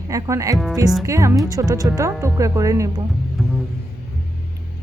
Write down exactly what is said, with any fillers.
এখন এক পিসকে আমি ছোট ছোট টুকরো করে নেব।